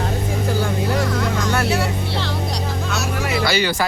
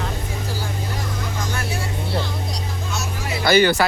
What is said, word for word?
ஐயோ